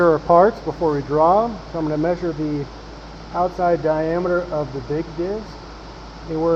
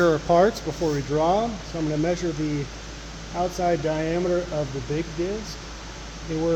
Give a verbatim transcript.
our parts before we draw them. So I'm going to measure the outside diameter of the big disc anywhere